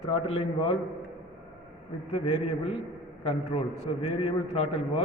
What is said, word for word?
throttling valve with the variable control. So variable throttle valve